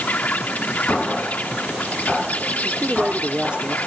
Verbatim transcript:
It's pretty low to the west,